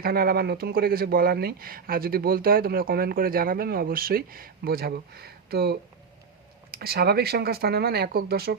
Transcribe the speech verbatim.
এখানে আর আমার নতুন করে কিছু বলার নেই, আর যদি বলতে হয় তোমরা কমেন্ট করে জানাবে, আমি অবশ্যই বোঝাবো। তো স্বাভাবিক সংখ্যা স্থানের মান একক, দশক,